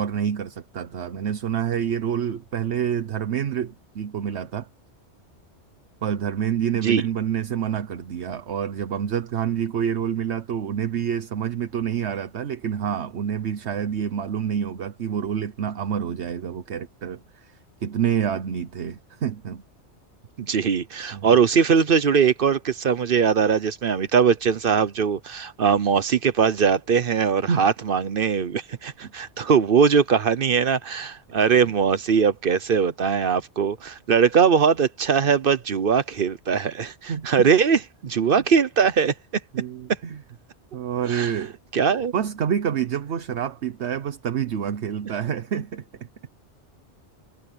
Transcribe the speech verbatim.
और नहीं कर सकता था। मैंने सुना है ये रोल पहले धर्मेंद्र जी को मिला था, पर धर्मेंद्र जी ने जी। विलेन बनने से मना कर दिया। और जब अमजद खान जी को ये रोल मिला तो उन्हें भी ये समझ में तो नहीं आ रहा था, लेकिन हाँ उन्हें भी शायद ये मालूम नहीं होगा कि वो रोल इतना अमर हो जाएगा, वो कैरेक्टर कितने आदमी थे। जी। और उसी फिल्म से जुड़े एक और किस्सा मुझे याद आ रहा है, जिसमें अमिताभ बच्चन साहब जो अ, मौसी के पास जाते हैं और हाथ मांगने तो वो जो कहानी है ना, अरे मौसी अब कैसे बताएं आपको, लड़का बहुत अच्छा है बस जुआ खेलता है। अरे जुआ खेलता है। और क्या। बस कभी कभी जब वो शराब पीता है बस तभी जुआ खेलता है।